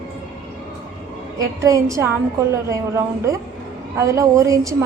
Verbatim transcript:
எட்டரை இன்ச்சு ஆம் கோல் ரவுண்டு, அதில் ஒரு இன்ச்சு